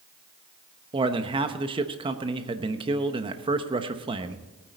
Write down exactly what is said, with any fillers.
More than half of the ship's company had been killed in that first rush of flame.